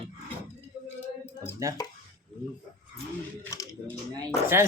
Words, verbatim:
Huwag na. Saan